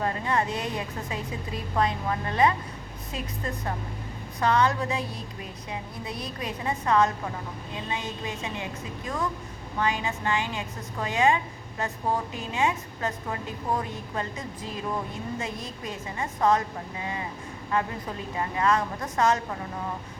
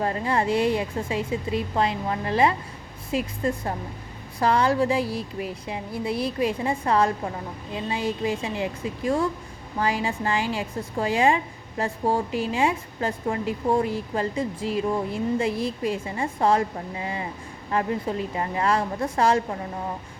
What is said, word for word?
பாருங்கள், அதே exercise three point ஒன்னில் sixth some, solve the equation. இந்த ஈக்குவேஷனை சால்வ் பண்ணணும். என்ன equation? X cube minus nine X square plus fourteen X plus twenty four equal to zero. இந்த ஈக்குவேஷனை சால்வ் பண்ணு அப்படின்னு சொல்லிட்டாங்க. ஆக மொத்தம் சால்வ் பண்ணணும்.